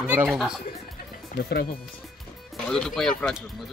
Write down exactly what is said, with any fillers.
Nu vreau băbuți. Nu vreau băbuți. Mă duc după el, fraților.